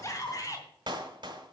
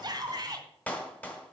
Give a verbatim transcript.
(no speech)